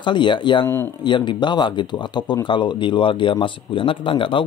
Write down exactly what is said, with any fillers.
kali ya yang yang dibawa gitu, ataupun kalau di luar dia masih punya anak kita nggak tahu